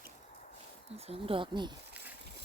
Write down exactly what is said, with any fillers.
สองดอกนี่